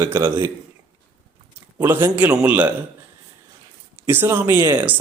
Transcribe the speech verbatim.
இருக்கிறது. உலகெங்கிலும் உள்ள இஸ்லாமிய